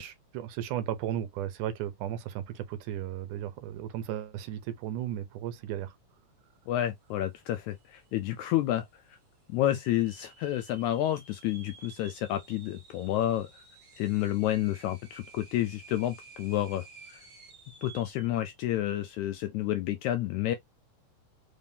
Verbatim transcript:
Sûr, c'est chiant, mais pas pour nous, quoi. C'est vrai qu'apparemment ça fait un peu capoter, heu, d'ailleurs, heu, autant de facilité pour nous, mais pour eux, c'est galère. Ouais, voilà, tout à fait et du coup, bah, moi, c'est ça ça m'arrange parce que, du coup, c'est assez rapide pour moi. C'est me le moyen de me faire un peu de sous de côté justement pour pouvoir, heu, potentiellement acheter, heu, ce cette nouvelle bécane mais